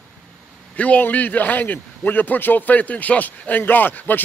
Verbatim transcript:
He won't leave you hanging when you put your faith and trust in God. But